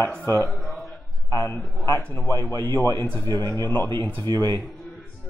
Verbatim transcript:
back foot and act in a way where you are interviewing, you're not the interviewee.